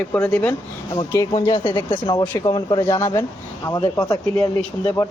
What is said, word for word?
করে দিবেন এবং কে কোন জায়গা থেকে দেখতেছেন অবশ্যই কমেন্ট করে জানাবেন। আমাদের কথা ক্লিয়ারলি শুনতে পাচ্ছেন।